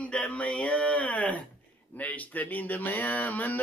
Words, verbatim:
Linda manhã, nesta linda manhã, mano.